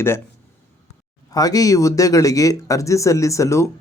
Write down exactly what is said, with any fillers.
ಇದೆ. ಹಾಗೆ ಈ ಹುದ್ದೆಗಳಿಗೆ ಅರ್ಜಿ ಸಲ್ಲಿಸಲು